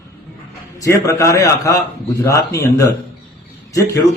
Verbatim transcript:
જે પ્રકારે આખા ગુજરાતની અંદર જે ખેડૂત